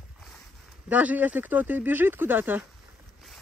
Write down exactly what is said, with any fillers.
Даже если кто-то и бежит куда-то